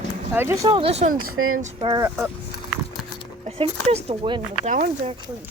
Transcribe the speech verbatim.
I just saw this one's fan spur. Uh, I think it's just the wind, but that one's actually